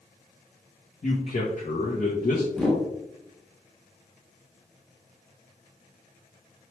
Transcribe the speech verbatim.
You kept her at a distance.